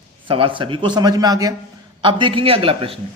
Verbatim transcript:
सवाल सभी को समझ में आ गया। अब देखेंगे अगला प्रश्न।